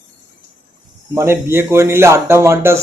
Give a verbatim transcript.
মানে বিয়ে করে নিলে আড্ডা মাড্ডা